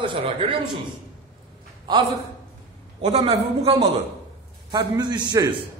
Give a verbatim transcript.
Arkadaşlar görüyor musunuz? Artık oda mefhumu kalmadı. Hepimiz iç içeyiz.